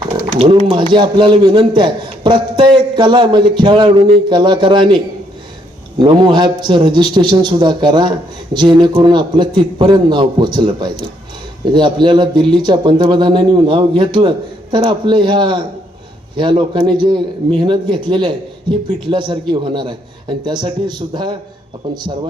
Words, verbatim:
म्हणून माझी आपल्याला विनंती आहे, प्रत्येक कला म्हणजे खेळाडूंनी कलाकारांनी नमो ॲपचं रजिस्ट्रेशन सुद्धा करा, जेणेकरून आपलं तिथपर्यंत नाव पोचलं पाहिजे. म्हणजे आपल्याला दिल्लीच्या पंतप्रधानांनी नाव घेतलं तर आपल्या ह्या ह्या लोकांनी जे मेहनत घेतलेली आहे ही फिटल्यासारखी होणार आहे. आणि त्यासाठी सुद्धा आपण सर्व